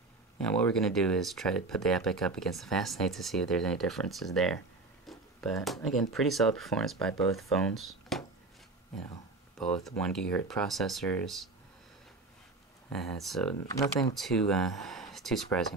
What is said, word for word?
And what we're going to do is try to put the Epic up against the Fascinate to see if there's any differences there. But again, pretty solid performance by both phones. You know, both one gigahertz processors. Uh, so nothing too uh, too surprising